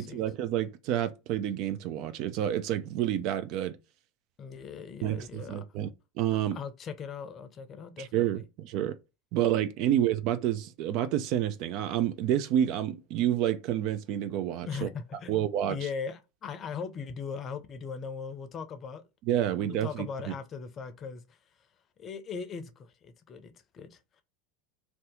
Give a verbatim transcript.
like, cause like to have played the game to watch it. It's uh, it's like really that good. Yeah, yeah, Like stuff yeah. like that. Um, I'll check it out. I'll check it out sure, definitely. sure. But like, anyways, about this about the Sinners thing. I, I'm this week. I'm you've like convinced me to go watch. So I will watch. Yeah, I, I hope you do. I hope you do, and then we'll we'll talk about Yeah, we we'll talk definitely about it can. after the fact because it, it it's good. It's good. It's good.